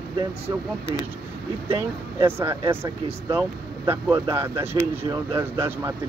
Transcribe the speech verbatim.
dentro do seu contexto. E tem essa, essa questão da, da, das religiões, das, das matrizes